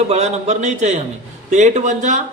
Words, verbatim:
बड़ा नंबर नहीं चाहिए हमें। तो एट वन जा